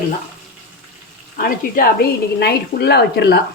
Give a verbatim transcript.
அணைச்சிட்டு அப்படியே இன்றைக்கி நைட் ஃபுல்லாக வச்சிடலாம்.